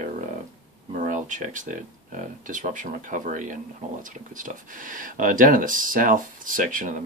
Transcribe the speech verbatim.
their uh, morale checks, their uh, disruption recovery, and all that sort of good stuff. Uh, down in the south section of the